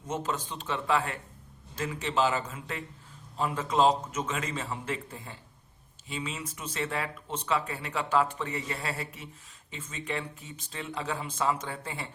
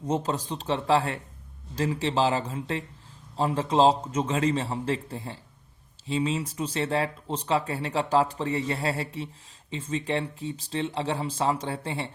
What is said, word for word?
वो प्रस्तुत करता है दिन के बारह घंटे ऑन द क्लॉक, जो घड़ी में हम देखते हैं। ही मीन्स टू से दैट, उसका कहने का तात्पर्य यह है कि if we can keep still, अगर हम शांत रहते हैं